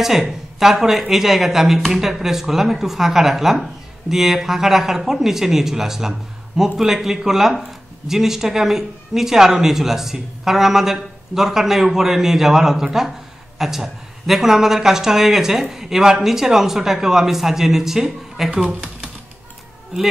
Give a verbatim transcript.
আছে। তারপরে এই জায়গাতে আমি এন্টার প্রেস করলাম, একটু ফাঁকা রাখলাম, দিয়ে ফাঁকা রাখার পর নিচে নিয়ে চলে আসলাম, মুভ টুলে ক্লিক করলাম, জিনিসটাকে আমি নিচে আরও নিয়ে চলে আসছি, কারণ আমাদের দরকার নেই উপরে নিয়ে যাওয়ার অতটা। আচ্ছা দেখুন আমাদের কাজটা হয়ে গেছে। এবার নিচের অংশটাকেও আমি সাজিয়ে নিচ্ছি, একটু